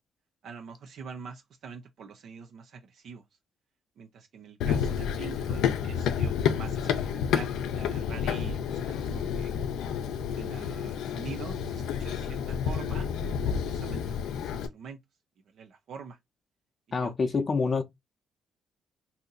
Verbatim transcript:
A lo mejor se iban más justamente por los sonidos más agresivos, mientras que en el caso de Pink Floyd es yo, más experimental, agarrar ahí pues, como que de la sonido se escucha de cierta forma, justamente con los instrumentos y verle la forma. Y Ah, yo, ok, son como unos,